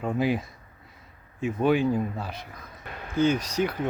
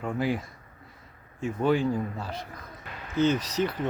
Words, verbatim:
сторони і воїнів наших, і всіх людей.